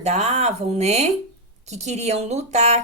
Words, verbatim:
davam, né? Que queriam lutar,